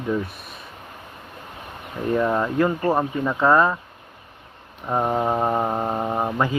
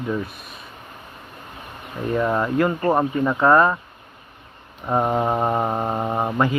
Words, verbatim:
Kaya yun po ang pinaka uh, mahirap